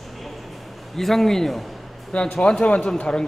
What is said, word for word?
이상민이요. 그냥 저한테만 좀 다른